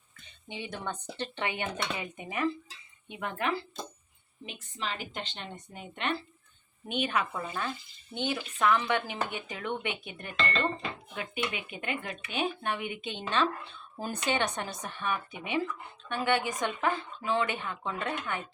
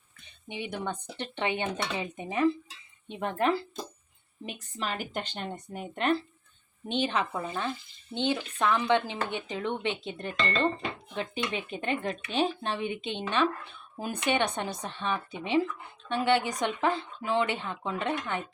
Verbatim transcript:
ನೀವು ಇದು must try ಅಂತ ಹೇಳ್ತೇನೆ. ಇವಾಗ ಮಿಕ್ಸ್ ಮಾಡಿದ ತಕ್ಷಣ ಸ್ನೇಹಿತರೆ ನೀರು ಹಾಕ್ಕೊಳ್ಳೋಣ. ನೀರು ಸಾಂಬಾರು ನಿಮಗೆ ತೆಳು ಬೇಕಿದ್ದರೆ ತೆಳು, ಗಟ್ಟಿ ಬೇಕಿದ್ದರೆ ಗಟ್ಟಿ. ನಾವು ಇದಕ್ಕೆ ಇನ್ನು ಹುಣಸೆ ರಸನೂ ಸಹ ಹಾಕ್ತೀವಿ, ಹಾಗಾಗಿ ಸ್ವಲ್ಪ ನೋಡಿ ಹಾಕ್ಕೊಂಡ್ರೆ ಆಯ್ತು.